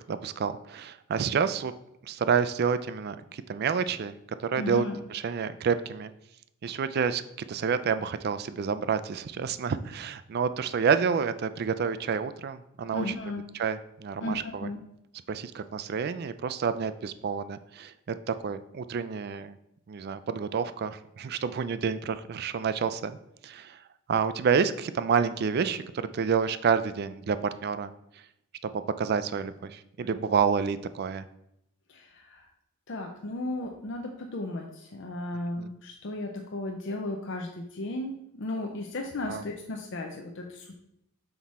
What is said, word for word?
допускал. А сейчас вот стараюсь сделать именно какие-то мелочи, которые делают Мгм. отношения крепкими. Если у тебя есть какие-то советы, я бы хотел себе забрать, если честно. Но вот то, что я делаю, это приготовить чай утром. Она очень любит Мгм. чай э, ромашковый. Мгм. Спросить, как настроение, и просто обнять без повода. Это такой утренний, не знаю, подготовка, чтобы у нее день про- хорошо начался. А у тебя есть какие-то маленькие вещи, которые ты делаешь каждый день для партнера, чтобы показать свою любовь? Или бывало ли такое? Так, ну, надо подумать, Мгм. ам, что я такого делаю каждый день. Ну, естественно, Да. остаюсь на связи. Вот это